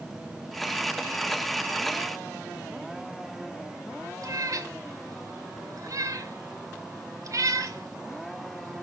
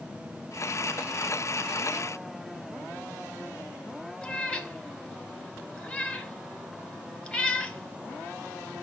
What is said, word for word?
(no speech)